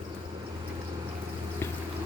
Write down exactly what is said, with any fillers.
(no speech)